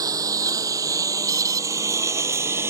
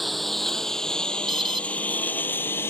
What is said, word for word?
(no speech)